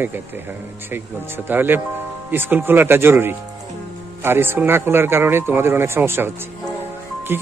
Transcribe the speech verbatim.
হ্যাঁ ঠিক বলছো। তাহলে স্কুল খোলাটা জরুরি, আর স্কুল না খোলার কারণে তোমাদের অনেক সমস্যা হচ্ছে।